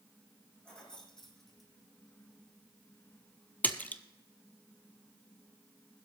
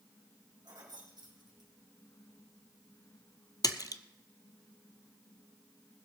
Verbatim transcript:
(no speech)